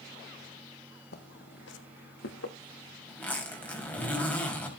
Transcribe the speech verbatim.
(no speech)